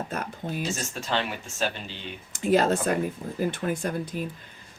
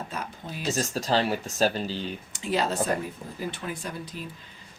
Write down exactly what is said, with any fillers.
at that point. Is this the time with the seventy? Yeah, the okay. seventy in twenty seventeen.